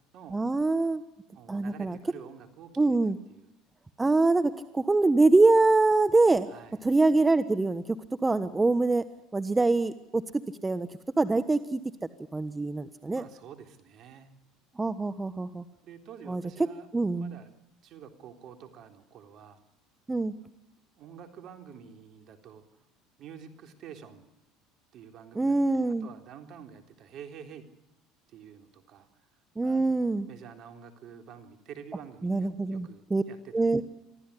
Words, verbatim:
あのあ、あ、だから、け流れてくる音楽を聴いてうんうん。るっていう。ああ、なんか結構ほんとにメディアで、ま、はい。取り上げられてるような曲とかは、なんかおおむね、ま、時代を作ってきたような曲とかは大体聴いてきたっていう感じなんですかまあ、ね？そうですね。はあはあはあはあはで、当時あ。ああ、じゃ、け私がうんうん。まだ中学高校とかの頃はうん。音楽番組だと、ミュージックステーションっていう番う組だったり、あとはん。ダウンタウンがやってたヘイヘイヘイっていうのとかうが、ん。メジャーな音楽番組テレビあ、番組でなるほど。よくへやってたんでえ。